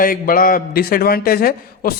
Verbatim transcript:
एक बड़ा डिसएडवांटेज है। और